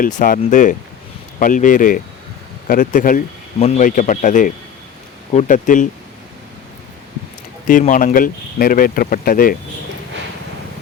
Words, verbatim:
சார்ந்து பல்வேறு கருத்துகள் முன்வைக்கப்பட்டது. கூட்டத்தில் தீர்மானங்கள் நிறைவேற்றப்பட்டது.